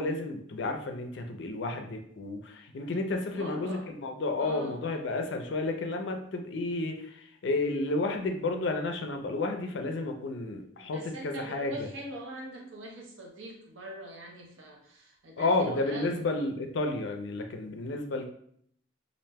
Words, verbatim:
لازم تبقي عارفه ان انت هتبقي لوحدك، ويمكن انت هتسافري مع جوزك إمم، الموضوع اه إمم، الموضوع يبقى اسهل شويه، لكن لما تبقي إيه، لوحدك برضو، يعني انا عشان ابقى لوحدي فلازم اكون بس حاطط انت كذا بتقول حاجه. حلو، اه عندك واحد صديق بره يعني، فده اه، حلو ده قوي. بالنسبه لايطاليا يعني، لكن بالنسبه